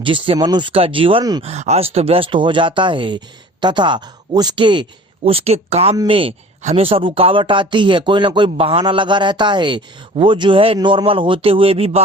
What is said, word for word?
जिससे मनुष्य का जीवन अस्त व्यस्त हो जाता है तथा उसके उसके काम में हमेशा रुकावट आती है। कोई ना कोई बहाना लगा रहता है। वो जो है नॉर्मल होते हुए भी